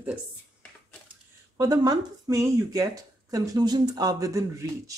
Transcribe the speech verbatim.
this. For the month of May, you get conclusions are within reach.